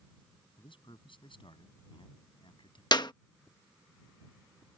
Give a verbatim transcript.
For this purpose they started, and, after taking